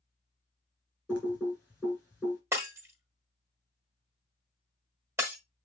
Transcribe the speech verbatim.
(no speech)